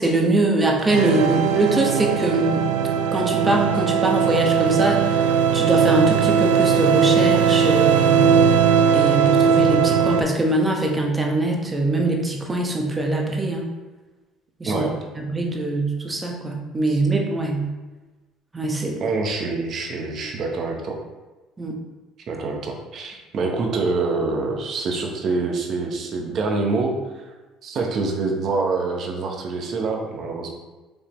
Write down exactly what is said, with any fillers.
C'est le mieux, mais après, le, le truc, c'est que quand tu pars, quand tu pars en voyage comme ça, tu dois faire un tout petit peu plus de recherche euh, et pour trouver les petits coins, parce que maintenant, avec Internet, euh, même les petits coins, ils sont plus à l'abri, hein. Ils sont Ouais. à l'abri de, de tout ça, quoi. Mais, mais bon, ouais, ouais c'est... Ouais, non, je suis, je suis, je suis d'accord avec toi. Mm. Je suis d'accord avec toi. Bah écoute, euh, c'est sur ces, ces, ces derniers mots, ça que je vais devoir, euh, je vais devoir te laisser là, malheureusement.